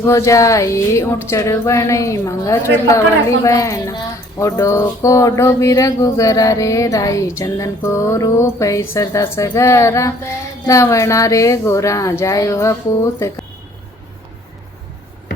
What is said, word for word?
हो जाए ऊँट चढ़वणी मांगा चूल्हा वाली बहन ओडो कोडो बीरा गुगरा रे राई चंदन को रूप सरदा सगरा रावणा रे गोरा जायो पूत।